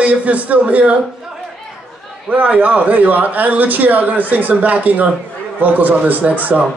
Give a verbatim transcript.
If you're still here, where are you? Oh, there you are. And Lucia are going to sing some backing on vocals on this next song.